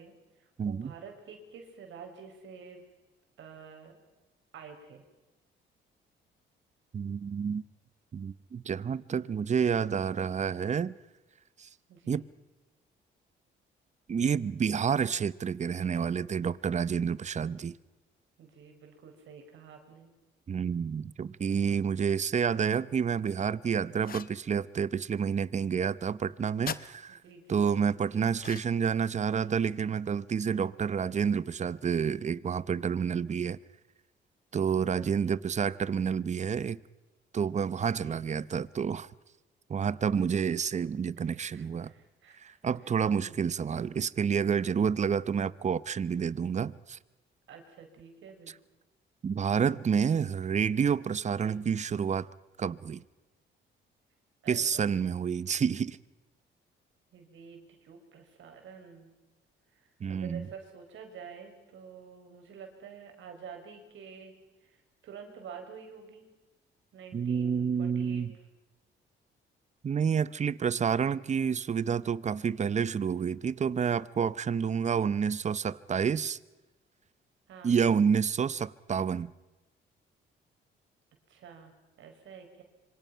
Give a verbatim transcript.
वो हुँ। भारत के किस राज्य से अ, आए थे? हुँ, जहाँ तक मुझे याद आ रहा है, ये जी। ये बिहार क्षेत्र के रहने वाले थे, डॉक्टर राजेंद्र प्रसाद जी। जी, बिल्कुल सही कहा आपने। हम्म क्योंकि मुझे इससे याद आया कि मैं बिहार की यात्रा पर पिछले हफ्ते पिछले महीने कहीं गया था पटना में। जी, जी। तो मैं पटना स्टेशन जाना चाह रहा था, लेकिन मैं गलती से डॉक्टर राजेंद्र प्रसाद, एक वहाँ पे टर्मिनल भी है, तो राजेंद्र प्रसाद टर्मिनल भी है एक, तो मैं वहाँ चला गया था। तो वहाँ तब मुझे इससे मुझे कनेक्शन हुआ। अब थोड़ा मुश्किल सवाल, इसके लिए अगर जरूरत लगा तो मैं आपको ऑप्शन भी दे दूंगा। अच्छा, ठीक है फिर। भारत में रेडियो प्रसारण की शुरुआत कब हुई, किस सन अ, में हुई जी? रेडियो प्रसारण। अगर हम्म। ऐसा सोचा जाए तो मुझे लगता है आज़ादी के तुरंत बाद हुई होगी, हम्म, नाइनटीन फ़ोर्टी एट। नहीं, एक्चुअली प्रसारण की सुविधा तो काफी पहले शुरू हो गई थी, तो मैं आपको ऑप्शन दूंगा उन्नीस सौ सत्ताईस हाँ। या उन्नीस सौ सत्तावन। अच्छा, ऐसा है क्या?